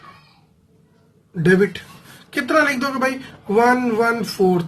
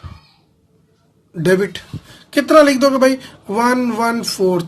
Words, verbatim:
debit कितना लिख दोगे भाई, वन वन फोर